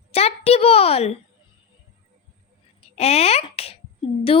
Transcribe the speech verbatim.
চারটি বল, এক,